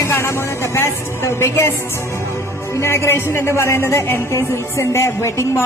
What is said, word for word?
കാണാൻ പോകുന്ന the best the biggest inauguration എന്ന് പറയുന്നത് എൻ കെ സിൽക്സിന്റെ വെഡിംഗ്